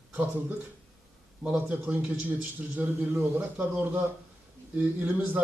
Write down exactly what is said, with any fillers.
katıldık. Malatya Koyun Keçi Yetiştiricileri Birliği olarak. Tabii orada e, ilimizle